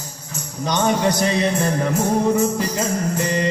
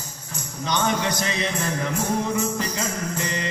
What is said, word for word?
ನಾಗಶಯನನ ಮೂರುತಿ ಕಂಡೆ